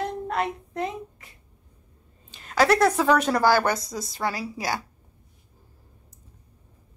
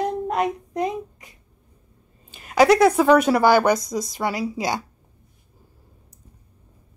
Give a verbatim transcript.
I think. I think that's the version of iOS this is running, yeah.